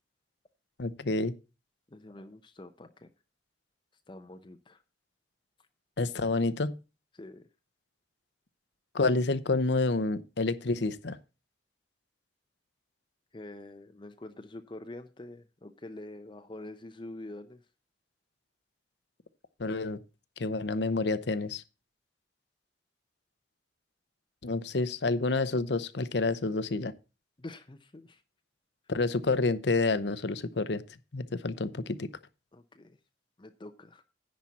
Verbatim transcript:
Ok. Ese me gustó, ¿para qué? Está bonito. Está bonito. Sí. ¿Cuál es el colmo de un electricista? Que no encuentre su corriente o que le bajones y subidones. Pero qué buena memoria tienes. No, pues es alguno de esos dos, cualquiera de esos dos y ya. Pero es su corriente ideal, no solo su corriente. Ahí te falta un poquitico. Ok, me toca.